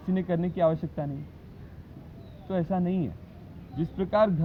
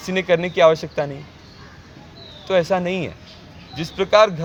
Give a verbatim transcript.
किसी ने करने की आवश्यकता नहीं। तो ऐसा नहीं है। जिस प्रकार